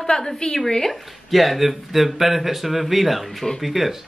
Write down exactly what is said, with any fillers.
About the V room. Yeah, the the benefits of a V lounge. What would be good?